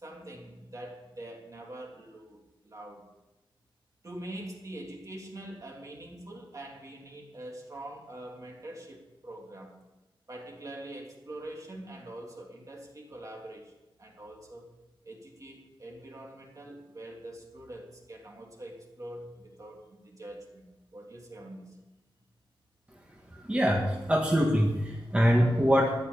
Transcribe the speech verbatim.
something that they never lo- loved. To make the educational uh, meaningful, and we need a strong uh, mentorship program, particularly exploration and also industry collaboration and also educate environmental where the students can also explore without the judgment. What do you say on this? Yeah, absolutely. And what